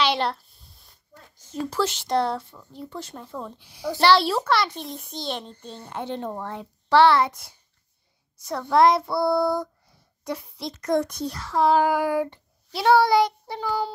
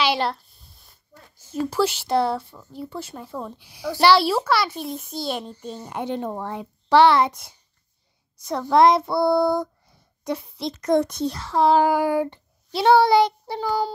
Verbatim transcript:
Tyler, you push the you push my phone. Oh, now you can't really see anything. I don't know why, but survival difficulty hard. You know, like the normal.